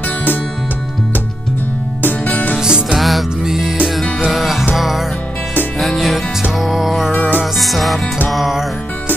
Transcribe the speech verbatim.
You stabbed me in the heart and you tore us apart.